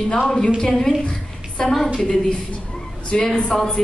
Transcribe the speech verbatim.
Nord, You Can huit, ça manque de défis. Tu aimes sentir